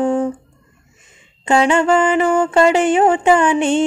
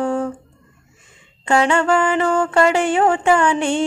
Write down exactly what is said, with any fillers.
ಕಣವನೋ ಕಡೆಯೋ ತಾನೇ